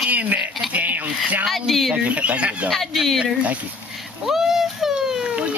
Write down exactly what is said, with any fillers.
in that damn song. I did. Thank you, thank you, I did her. Thank you. Woo!